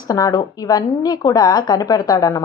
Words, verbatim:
ఇస్తున్నాడు, ఇవన్నీ కూడా కనిపెడతాడన్నమాట.